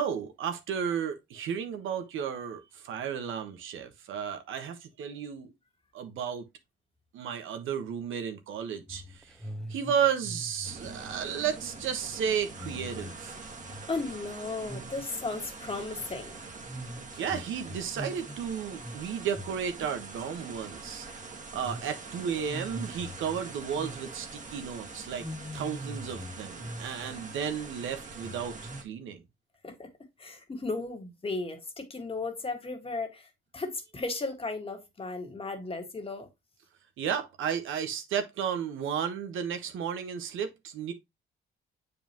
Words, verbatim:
Oh, after hearing about your fire alarm, chef, uh, I have to tell you about my other roommate in college. He was, uh, let's just say, creative. Oh no, this sounds promising. Yeah, he decided to redecorate our dorm once. Uh, at two a m, he covered the walls with sticky notes, like thousands of them, and then left without cleaning. No way, sticky notes everywhere. That's special kind of man madness, you know. Yep, I, I stepped on one the next morning and slipped. Ne-